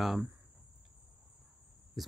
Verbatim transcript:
um,